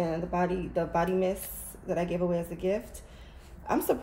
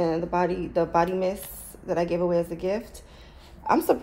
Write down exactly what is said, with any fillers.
and the body, the body mist that I gave away as a gift. I'm surprised.